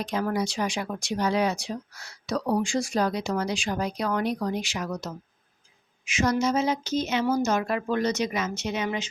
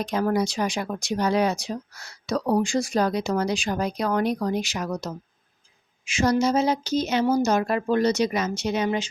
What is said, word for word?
কেমন আছো? আশা করছি ভালোই আছো। তো অংশুস ব্লগে তোমাদের সবাইকে অনেক অনেক স্বাগতম। সন্ধ্যাবেলা কি এমন দরকার পড়লো যে গ্রাম ছেড়ে আমরা